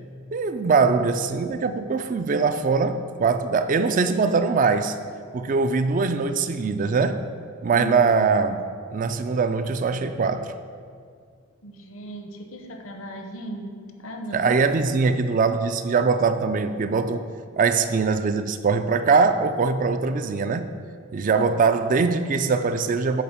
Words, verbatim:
E um barulho assim, daqui a pouco eu fui ver lá fora quatro gatos. Eu não sei se contaram mais, porque eu ouvi duas noites seguidas, né? Mas na, na segunda noite eu só achei quatro. Gente, que sacanagem. Ah, Aí a não. vizinha aqui do lado disse que já botaram também, porque botam a esquina, às vezes eles correm para cá ou correm para outra vizinha, né? E já botaram, desde que esses apareceram, já